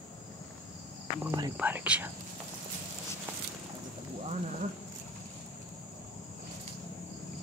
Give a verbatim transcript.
Bumalik-balik siya. Buwan na.